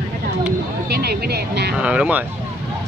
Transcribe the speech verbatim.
Cái này mới đẹp nè. À, đúng rồi.